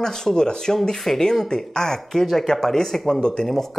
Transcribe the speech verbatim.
una sudoración diferente a aquella que aparece cuando tenemos